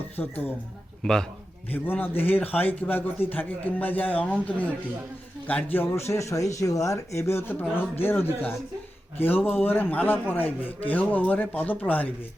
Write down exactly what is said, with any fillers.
বাহ ভেবনা দেহের হয় কিবা গতি থাকে কিংবা যায় অনন্ত নিয়তি কার্য অবশ্যই সহিষ্ণু হওয়ার এবে হতে প্রারব্ধের অধিকার কেহ বা উহারে মালা পরাইবে কেহ বা উহারে পদ প্রহারিবে